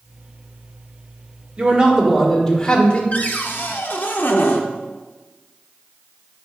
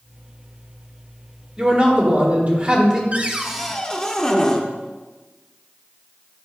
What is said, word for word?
You are not the one, and you haven't been...